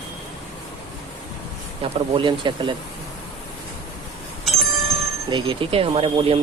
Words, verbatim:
यहाँ पर volume check कर लेते देखिए, ठीक है, हमारे वॉल्यूम